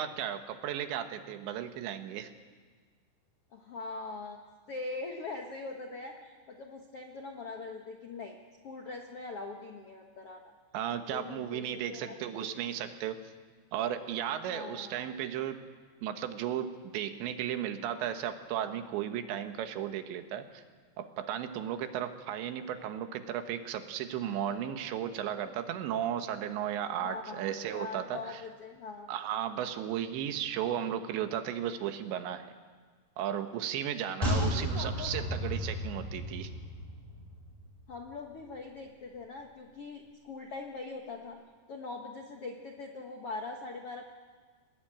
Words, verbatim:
क्या कपड़े लेके आते थे, बदल के जाएंगे। हाँ सेम ऐसे ही होता था यार। मतलब उस टाइम तो ना मना कर देते कि नहीं स्कूल ड्रेस में अलाउड ही नहीं है अंदर आना। आ, क्या ये आप मूवी नहीं कंडीशन देख करा सकते हो, दी। घुस नहीं सकते हो। और याद है उस हाँ टाइम पे जो, मतलब जो देखने के लिए मिलता था, ऐसे अब तो आदमी कोई भी टाइम का शो देख लेता है। अब पता नहीं तुम लोग की तरफ था या नहीं, बट हम लोग की तरफ एक सबसे जो मॉर्निंग शो चला करता था ना, नौ साढ़े नौ या आठ हाँ ऐसे हाँ होता था। नौ बजे, हाँ। हाँ बस वही शो हम लोग के लिए होता था कि बस वही बना है और उसी में जाना है, और उसी में सबसे तगड़ी चेकिंग होती थी। हम लोग भी वही देखते थे ना क्योंकि स्कूल टाइम वही होता था। तो नौ बजे से देखते थे तो वो बारह साढ़े बारह